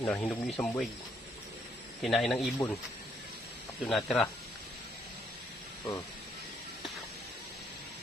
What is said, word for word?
Nahinog yung isang buwig. Kinain ng ibon. Ito natira. Hmm.